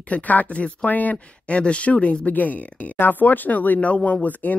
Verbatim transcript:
concocted his plan, and the shootings began. Now, fortunately, no one was injured.